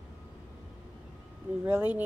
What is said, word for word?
We really need